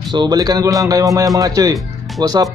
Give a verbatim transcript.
So balikan ko lang kayo mamaya mga choy. What's up?